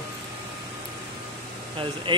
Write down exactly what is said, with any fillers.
Has eight